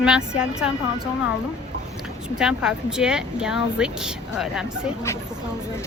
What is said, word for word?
Ben siyah bir tane pantolon aldım. Şimdi bir tane parfümcüye geldik. Öğlemsi.